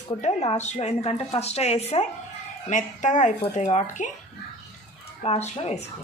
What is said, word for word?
వేసుకుంటే లాస్ట్లో, ఎందుకంటే ఫస్ట్ వేస్తే మెత్తగా అయిపోతాయి కాబట్టి లాస్ట్లో వేసుకో.